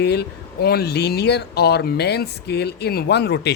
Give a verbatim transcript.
scale on linear or main scale in one rotation.